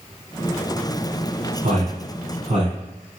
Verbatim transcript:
zwei, drei,